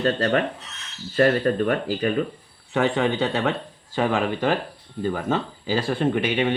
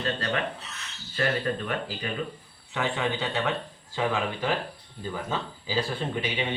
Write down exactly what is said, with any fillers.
ভিতৰত এবাৰ ছয়ৰ ভিতৰত দুবাৰ ইকুৱেল টু ছয় ছয়ৰ ভিতৰত এবাৰ ছয় বাৰৰ ভিতৰত দুবাৰ ন এটা চোৱাচোন গোটেইকেইটা